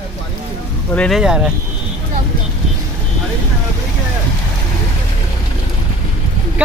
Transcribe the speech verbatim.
वो लेने जा रहा है।